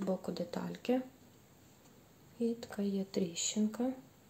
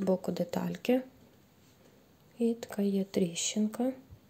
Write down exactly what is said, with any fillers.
боку детальки. І така є тріщинка.